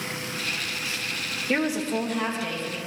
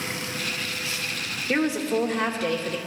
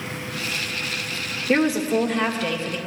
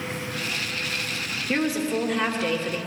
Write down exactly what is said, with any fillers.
Here was a full half day for the